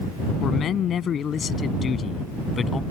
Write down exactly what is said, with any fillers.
where men never elicited duty, but